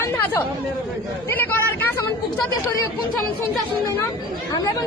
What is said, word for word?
त्यसले गर्दा कहाँसम्म पुग्छ त्यसरी कुनसम्म सुन्छ सुन्दैन हामीलाई